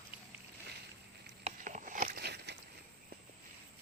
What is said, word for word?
(no speech)